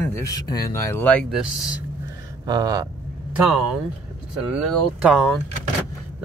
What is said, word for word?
And I like this uh, town. It's a little town